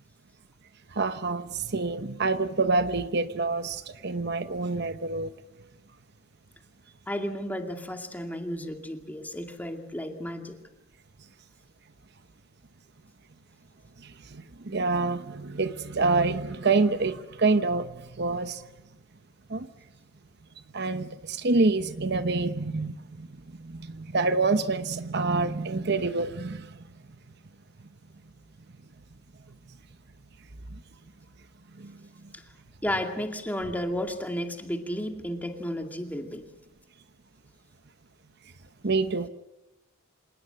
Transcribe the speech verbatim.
Haha, same. I would probably get lost in my own neighborhood. I remember the first time I used a G P S, it felt like magic. Yeah, it's uh, it kind it kind of was, huh? And still is in a way. The advancements are incredible. Yeah, it makes me wonder what's the next big leap in technology will be. Me too.